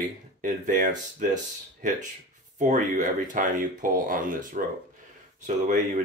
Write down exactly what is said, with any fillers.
advance this hitch for you every time you pull on this rope. So the way you would